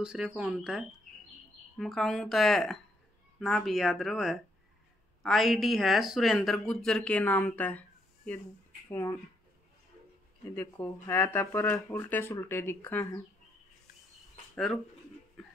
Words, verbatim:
दूसरे फ़ोन ते मकाऊँ तो ना भी याद रहे। आईडी है सुरेंद्र गुज्जर के नाम ते ये फ़ोन, ये देखो है तो पर उल्टे सुलटे दिखा हैं। रुक